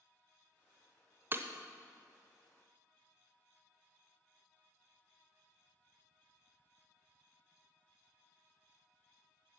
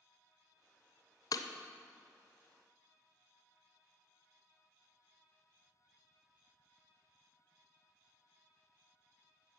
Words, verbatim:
(no speech)